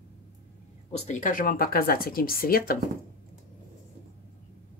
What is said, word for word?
Господи, как же вам показать с этим светом?